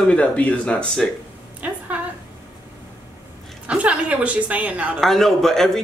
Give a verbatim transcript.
Tell me that beat is not sick. It's hot. I'm trying to hear what she's saying now though. I know, but every